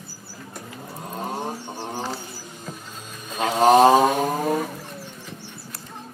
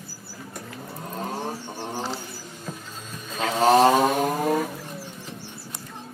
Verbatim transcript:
(no speech)